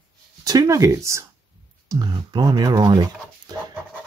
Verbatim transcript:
Two nuggets. Oh, blimey O'Reilly.